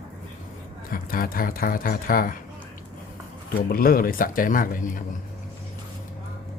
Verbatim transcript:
ทาทาทาทาทาตัวเบลเลอร์เลยสะใจมากเลยนี่ครับผม